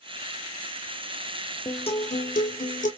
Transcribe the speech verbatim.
(no speech)